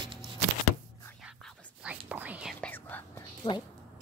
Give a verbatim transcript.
Oh yeah, I was like playing basketball, like